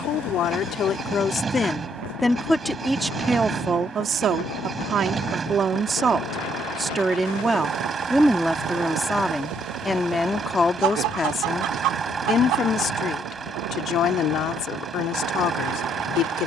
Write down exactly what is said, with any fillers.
cold water till it grows thin. Then put to each pailful of soap a pint of blown salt. Stir it in well. Women left the room sobbing, and men called those passing in from the street to join the knots of earnest talkers.